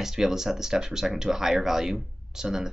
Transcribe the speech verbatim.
to be able to set the steps per second to a higher value. So then the